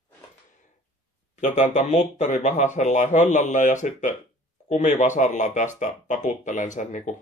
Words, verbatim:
Ja tältä mutteri vähän sellainen höllälle ja sitten kumivasaralla tästä taputtelen sen niin kuin